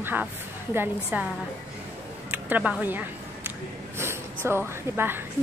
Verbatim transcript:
half galing sa trabaho niya. So, diba?